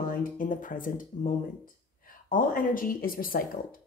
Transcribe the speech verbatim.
mind in the present moment. All energy is recycled.